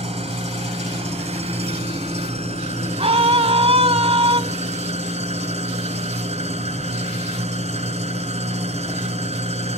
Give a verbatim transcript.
(no speech)